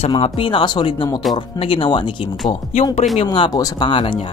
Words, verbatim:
sa mga pinakasolid na motor na ginawa ni Kymco. Yung premium nga po sa pangalan niya